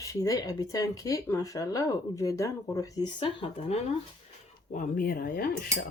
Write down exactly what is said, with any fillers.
shiiday cabitaankii maasha allah waa ujeedaan quruxdiisa. haddanana waa miirayaa insha